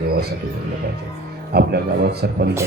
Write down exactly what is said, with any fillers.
देवासाठी धन्यवाद. आपल्या गावात सरपंच